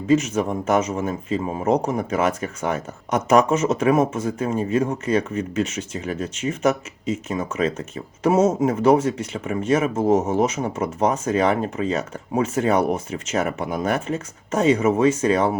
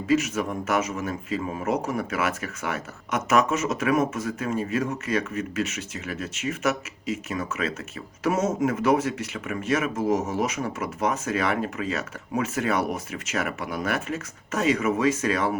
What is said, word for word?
більш завантажуваним фільмом року на піратських сайтах. А також отримав позитивні відгуки як від більшості глядачів, так і кінокритиків. Тому невдовзі після прем'єри було оголошено про два серіальні проєкти. Мультсеріал «Острів Черепа» на Netflix та ігровий серіал